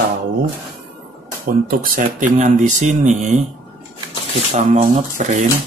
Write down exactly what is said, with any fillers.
tahu untuk settingan di sini kita mau ngeprint